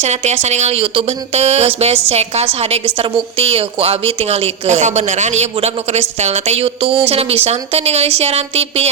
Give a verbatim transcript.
Cenah tiasa ningali YouTube henteu. Geus bees cekas H D geus terbukti ku abi tingalikeun. Eva beneran ieu budak nu keur setelna teh YouTube. Cenah bisa henteu ningali siaran T V